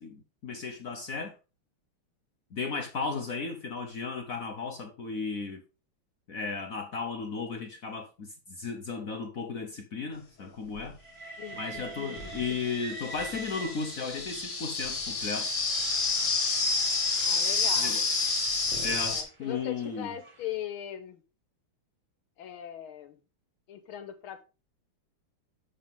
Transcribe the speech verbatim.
comecei a estudar sério. Dei umas pausas aí, no final de ano, carnaval, sabe? E é, Natal, Ano Novo, a gente acaba desandando um pouco da disciplina, sabe como é? Mas já tô. E tô quase terminando o curso já, oitenta e cinco por cento completo. Ah, legal. É, Se você um... tivesse é, entrando para